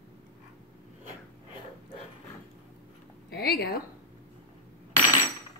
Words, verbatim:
There you go.